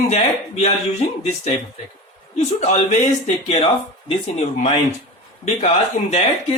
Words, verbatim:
that we are using this type of bracket. You should always take care of this in your mind, because in that case